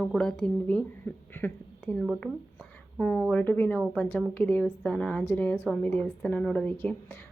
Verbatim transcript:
ಕೂಡ ತಿಂದ್ವಿ. ತಿಂದ್ಬಿಟ್ಟು ಹೊರಟುವಿ ನಾವು ಪಂಚಮುಖಿ ದೇವಸ್ಥಾನ, ಆಂಜನೇಯ ಸ್ವಾಮಿ ದೇವಸ್ಥಾನ ನೋಡೋದಕ್ಕೆ.